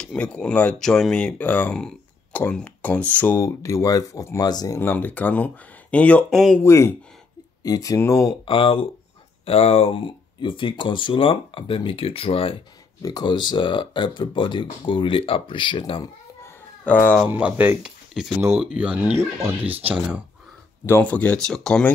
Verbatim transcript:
make una join me um con console the wife of Mazi Nnamdi Kanu in your own way. If you know how um you feel console am, I bet make you try, because uh, everybody go really appreciate them. Um, I beg, if you know you are new on this channel, don't forget your comment.